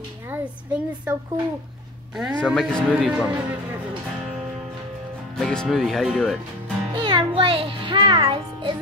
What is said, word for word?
Yeah, this thing is so cool. So make a smoothie for me. Make a smoothie. How do you do it? And what it has is